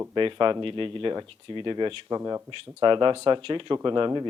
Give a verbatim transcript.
Beyefendiyle ilgili Aki T V'de bir açıklama yapmıştım. Serdar Serçelik çok önemli bir